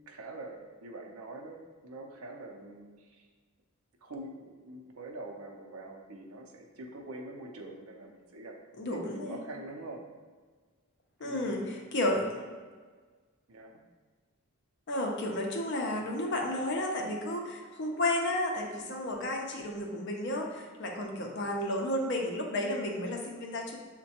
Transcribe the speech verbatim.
khá là như bạn nói đó, nó khá là khung mới đầu vào vào thì nó sẽ chưa có quen với môi trường nên là mình sẽ gặp Đúng nhiều khó rồi. khăn đúng không? Ừm, kiểu Yeah. Ờ, kiểu, nói chung là đúng như bạn nói đó, tại vì cứ không quen á, tại vì xong rồi các anh chị đồng nghiệp của mình nhá, lại còn, kiểu, toàn lớn hơn mình, lúc đấy là mình mới là sinh viên ra trường